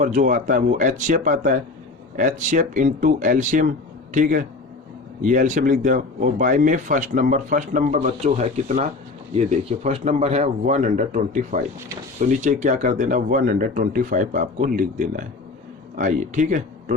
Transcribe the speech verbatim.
और जो आता है वो एच शेप आता है, एच शेप इंटू एलशियम, ठीक है, ये एलशियम लिख दो। और बाय में फर्स्ट नंबर, फर्स्ट नंबर बच्चों है कितना, ये देखिए फर्स्ट नंबर है वन हंड्रेड ट्वेंटी फाइव, तो नीचे क्या कर देना वन हंड्रेड ट्वेंटी फाइव आपको लिख देना है। आइए ठीक है।